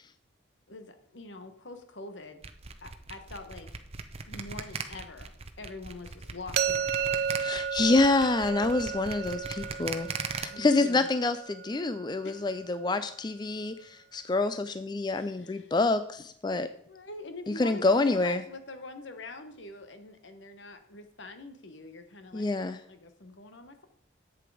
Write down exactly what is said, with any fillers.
was, you know, post-COVID, I, I felt like more than ever, everyone was just walking. Yeah, and I was one of those people. Because there's nothing else to do. It was like either watch T V, scroll social media, I mean, read books, but right. you couldn't go anywhere. With the ones around you and, and they're not responding to you, you're kind of like, yeah. I guess I'm going on my phone.